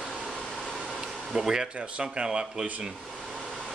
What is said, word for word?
But we have to have some kind of light pollution